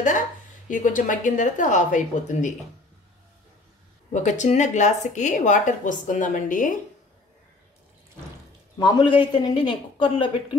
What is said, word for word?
కదా, ఇది కొంచెం మగ్గిన తర్వాత ఆఫ్ అయిపోతుంది. ఒక చిన్న గ్లాసుకి వాటర్ పోసుకుందామండి. మామూలుగా అయితేనండి నేను కుక్కర్లో పెట్టుకుని